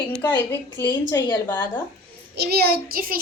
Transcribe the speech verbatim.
ఇంకా ఇవి క్లీన్ చేయాలి బాగా. ఇవి వచ్చి